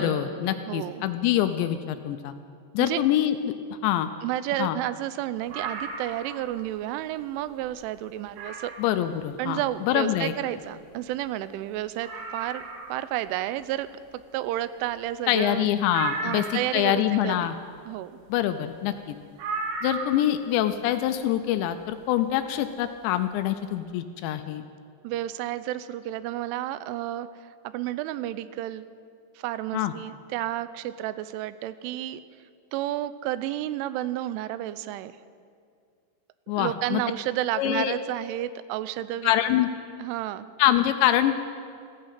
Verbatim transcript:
बरोबर. नक्कीच. हो. अगदी योग्य विचार तुमचा. जर म्हणजे तुम्ही हां, माझ्या हां. माझं असं म्हणणं आहे, की आधी तयारी करून घेऊया आणि मग व्यवसायात उडी मारू असं. बरोबर. पण हां, जाऊ बरोबर व्यवसाय आहे. करायचा असं नाही म्हणत आहे मी. व्यवसायात फार फार फायदा आहे जर फक्त ओळखता आल्या सगळं तयारी हां, हां, बेसिक तयारी तयारी व्यवस्थित म्हणा. झाली. हो. बरोबर, नक्कीच. जर तुम्ही व्यवसाय जर सुरू केला, तर कोणत्या क्षेत्रात काम करण्याची तुमची इच्छा आहे? व्यवसाय जर सुरू केला तर मला अ, आपण म्हणतो ना मेडिकल, हां, फार्मसी त्या क्षेत्रात असं वाटतं, की तो कधीही न बंद होणारा व्यवसाय आहे. वाह! मग लोकांना औषधं त्याच्यामध्ये लागणारच आहेत. औषधं विना कारण हां. हां, म्हणजे कारण